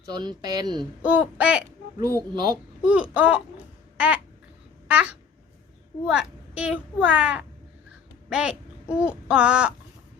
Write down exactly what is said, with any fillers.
จนเป็นอุเปะลูกนกอุโอเอะอะวะอีวาเปะอุอ